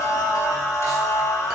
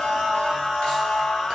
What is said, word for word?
(no speech)